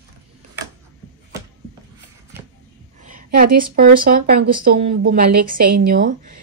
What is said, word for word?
Yeah, this person parang gustong bumalik sa inyo.